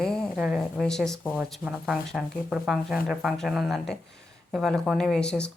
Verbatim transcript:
వేసేసుకోవచ్చు మన ఫంక్షన్కి. ఇప్పుడు ఫంక్షన్ రేపు ఫంక్షన్ ఉందంటే ఇవాళ కొని వేసేసుకో